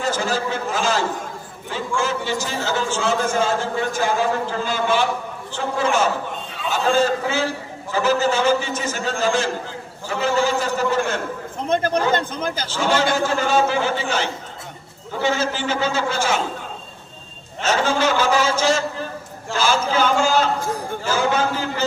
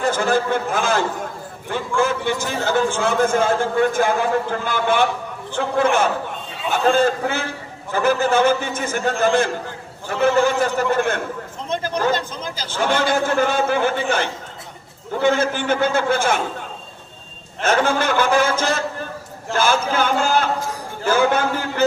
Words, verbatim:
ছেলেপুর থানায় বিক্ষোভ মিছিল এবং সমাবেশের আয়োজন করেছে আগামী জুম্মাবার শুক্রবার আঠারো এপ্রিল। সকলকে দাওয়াত দিচ্ছি, সেখানে যাবেন, সকল করার চেষ্টা করবেন। সময়টা হচ্ছে বেলা দুই ঘটিকায় দুটো থেকে তিনটে পর্যন্ত পৌঁছান। এক নম্বর কথা হচ্ছে যে আজকে আমরা দেওবন্দি